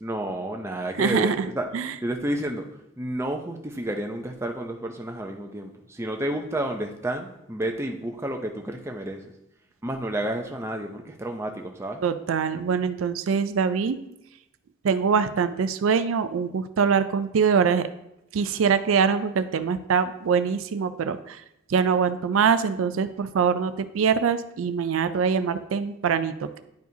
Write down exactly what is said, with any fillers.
No, nada que ver. O sea, yo te estoy diciendo, no justificaría nunca estar con dos personas al mismo tiempo. Si no te gusta donde están, vete y busca lo que tú crees que mereces. Más no le hagas eso a nadie porque es traumático, ¿sabes? Total. Bueno, entonces, David, tengo bastante sueño, un gusto hablar contigo. De verdad, quisiera quedarme porque el tema está buenísimo, pero ya no aguanto más. Entonces, por favor, no te pierdas y mañana te voy a llamar tempranito. ¿Ok?